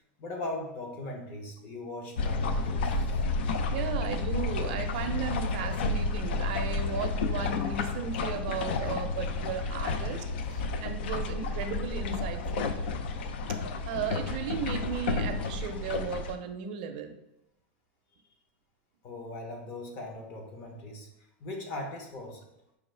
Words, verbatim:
What about documentaries? Do you watch documentaries? Yeah, I do. I find them fascinating. I watched one recently about a particular artist, and it was incredibly insightful. Uh, it really made me appreciate their work on a new level. Oh, I love those kind of documentaries. Which artist was it?